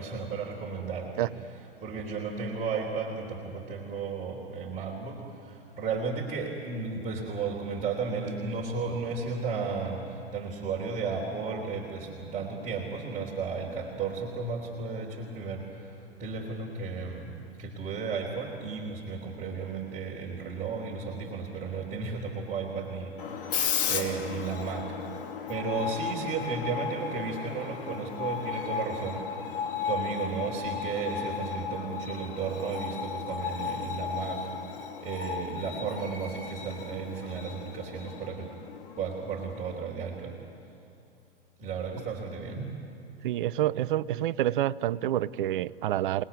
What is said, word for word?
Sono para recomendarte, eh. porque yo no tengo iPad ni tampoco tengo eh, MacBook. Realmente que, pues como comentaba también, no, so, no he sido tan, tan usuario de Apple eh, pues, tanto tiempo, sino hasta el catorce Pro Max fue de hecho el primer teléfono que, que tuve de iPhone, y pues me compré obviamente el reloj y los audífonos, pero no he tenido tampoco iPad ni, eh, ni la Mac. Pero sí, sí, definitivamente lo que he visto, no lo conozco, tiene toda la razón tu amigo, ¿no? Sí que se facilita mucho el entorno, he visto pues también en la Mac eh, la forma nomás en que están eh, diseñadas las aplicaciones para que puedas compartir todo a través de iCloud. Y la verdad que está bastante bien. Sí, eso, eso, eso me interesa bastante porque a la larga